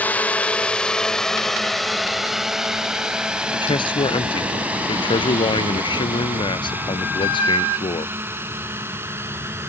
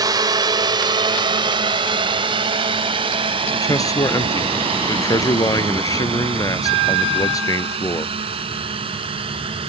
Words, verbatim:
The chests were empty, their treasure lying in a shimmering mass upon the blood-stained floor.